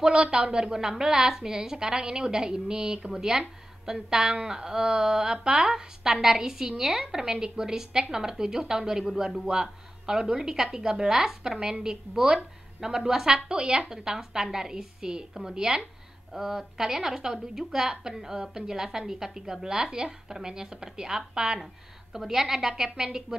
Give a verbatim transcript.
puluh tahun dua ribu enam belas misalnya, sekarang ini udah ini. Kemudian tentang uh, apa standar isinya Permendikbudristek nomor tujuh tahun dua ribu dua puluh dua. Kalau dulu di K tiga belas Permendikbud nomor dua puluh satu ya tentang standar isi. Kemudian uh, kalian harus tahu juga pen, uh, penjelasan di K tiga belas ya permennya seperti apa. Nah, kemudian ada Kepmendikbud